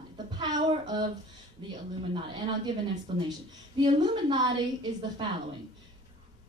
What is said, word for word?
The power of the Illuminati. And I'll give an explanation. The Illuminati is the following.